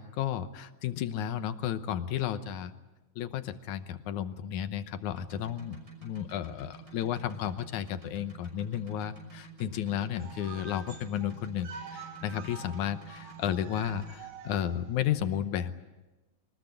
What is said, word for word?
ก็จริง ๆ แล้วเนาะ คือก่อนที่เราจะเรียกว่าจัดการกับอารมณ์ตรงเนี้ยเนี่ยครับ เราอาจจะต้อง อืม เอ่อ เรียกว่าทำความเข้าใจกับตัวเองก่อนนิดหนึ่งว่า จริง ๆ แล้วเนี่ย คือเราก็เป็นมนุษย์คนหนึ่งนะครับที่สามารถ เอ่อ เรียกว่า เอ่อ ไม่ได้สมบูรณ์แบบ